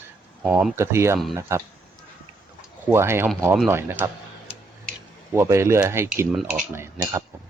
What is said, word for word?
หอมกระเทียมนะครับคั่วให้หอมๆหน่อยนะครับคั่วไปเรื่อยให้กลิ่นมันออกหน่อยนะครับผม